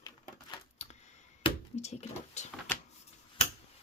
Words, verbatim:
We take it out.